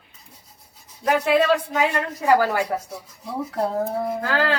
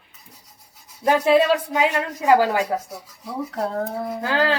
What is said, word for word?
जर चेहऱ्यावर स्माईल आणून शिरा बनवायचा असतो. हो का? हा.